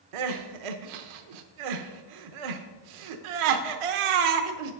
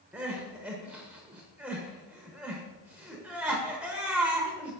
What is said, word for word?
(no speech)